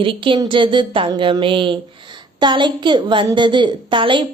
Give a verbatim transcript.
இருக்கின்றது தங்கமே. தலைக்கு வந்தது தலை